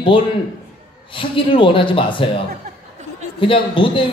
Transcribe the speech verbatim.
뭘 하기를 원하지 마세요. 그냥 무대